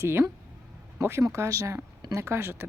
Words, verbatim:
Ті, Бог йому каже, не кажу тобі,